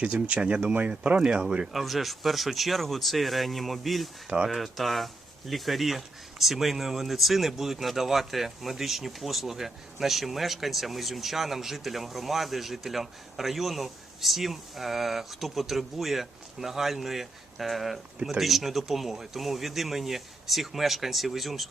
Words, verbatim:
Ізюмчан, я думаю, правильно я говорю? А вже ж в першу чергу цей реанімобіль так. та лікарі сімейної медицини будуть надавати медичні послуги нашим мешканцям, ізюмчанам, жителям громади, жителям району, всім, хто потребує нагальної медичної допомоги. Тому від імені всіх мешканців Ізюмської